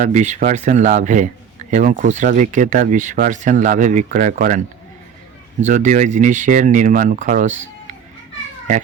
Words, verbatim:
বিশ পার্সেন্ট লাভে এবং খুচরা বিক্রেতা বিশ পার্সেন্ট লাভে বিক্রয় করেন। যদি ওই জিনিসের নির্মাণ খরচ